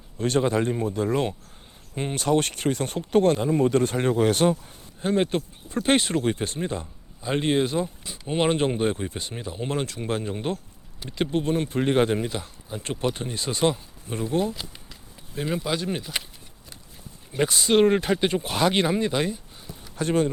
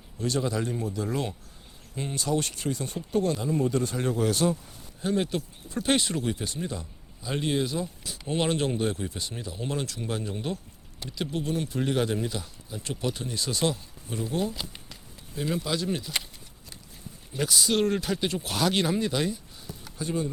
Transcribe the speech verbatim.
의자가 달린 모델로 음, 사오십 킬로미터 이상 속도가 나는 모델을 사려고 해서 헬멧도 풀페이스로 구입했습니다. 알리에서 오만원 정도에 구입했습니다. 오만원 중반 정도. 밑에 부분은 분리가 됩니다. 안쪽 버튼이 있어서 누르고 빼면 빠집니다. 맥스를 탈 때 좀 과하긴 합니다. 하지만